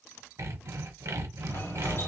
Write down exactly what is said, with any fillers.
(no speech)